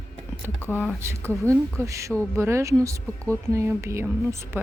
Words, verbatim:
Така цікавинка, що обережно спекотний об'єм. Ну,